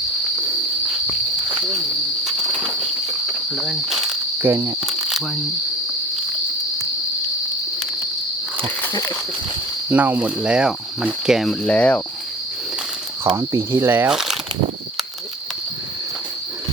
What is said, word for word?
Laan. Kanya. One. เน่าหมดแล้วมันแก่หมดแล้วของปีที่แล้ว